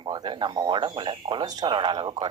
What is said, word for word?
போது நம்ம உடம்புல கொலஸ்ட்ராலோட அளவு குறையும்.